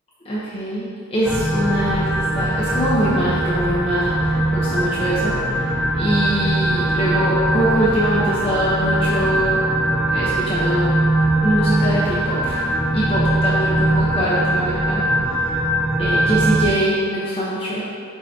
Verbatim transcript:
Okey. Es una artista, es como muy mad, como muy mad, me gusta mucho eso. Y luego, como que últimamente he estado mucho escuchando música de K-pop y pop también un poco acá latinoamericano. Eh, Jessie J me gusta mucho.